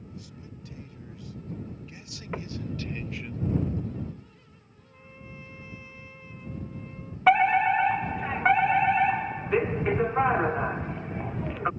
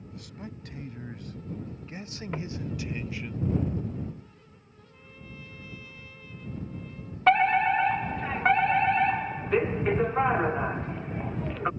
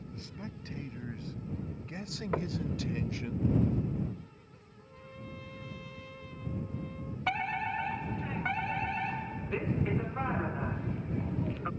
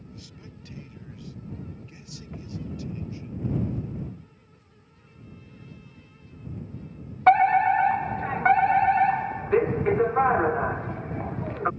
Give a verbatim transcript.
The spectators, guessing his intention, this is a fire alarm.